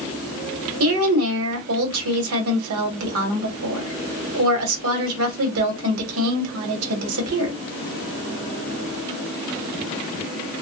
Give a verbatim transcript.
Here and there, old trees had been felled the autumn before, or a squatter's roughly built and decaying cottage had disappeared.